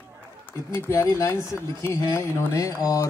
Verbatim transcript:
इतनी प्यारी लाइंस लिखी हैं इन्होंने और